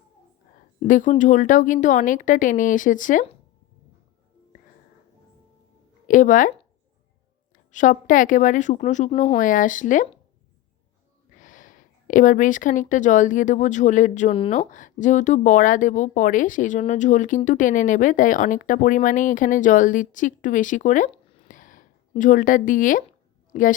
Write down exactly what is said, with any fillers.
দেখুন ঝোলটাও কিন্তু অনেকটা টেনে এসেছে। এবার সবটা একেবারে শুকনো শুকনো হয়ে আসলে এবার বেশ খানিকটা জল দিয়ে দেবো ঝোলের জন্য। যেহেতু বড়া দেব পরে, সেই জন্য ঝোল কিন্তু টেনে নেবে, তাই অনেকটা পরিমাণেই এখানে জল দিচ্ছি, একটু বেশি করে। ঝোলটা দিয়ে গ্যাস